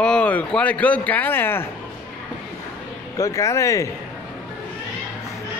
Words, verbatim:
Ôi, qua đây cưới con cá nè. Cưới cá đi.